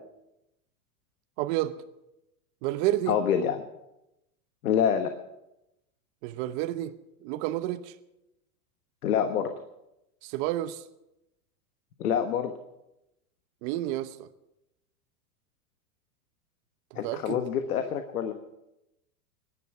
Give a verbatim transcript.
ابيض. فالفيردي. ابيض يعني؟ لا لا. مش فالفيردي. لوكا مودريتش. لا برضه. سيبايوس. لا برضه. مين يا اسطى؟ انت انت خلاص متأكد؟ جبت اخرك ولا؟